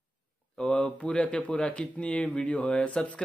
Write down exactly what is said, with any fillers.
और पूरा के पूरा कितनी वीडियो है सब्सक्राइब